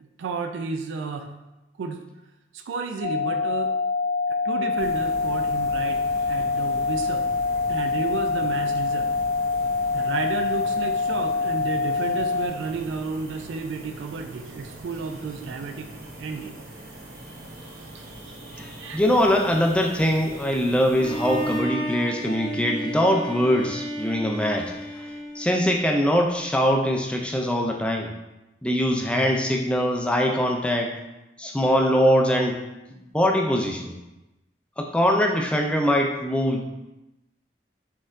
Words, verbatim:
thought he uh, could score easily, but uh, two defenders caught him right at the whistle and reversed the match result. The rider looks like shocked, and the defenders were running around the celebrity kabaddi. It's full of those dramatic endings. You know, ano- another thing I love is how kabaddi players communicate without words during a match. Since they cannot shout instructions all the time, they use hand signals, eye contact, small nods, and body position. A corner defender might move